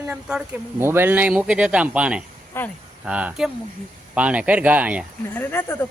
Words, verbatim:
Mobile નહીં મૂકી દેતા આમ પાણે. હા કેમ મૂકી પાણે કર ગા અહીંયા.